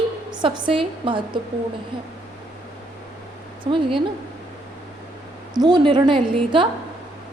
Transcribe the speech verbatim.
सबसे महत्वपूर्ण है। समझ गए ना? वो निर्णय लेगा